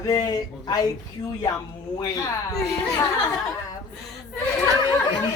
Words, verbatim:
Ve I Q ya mwe.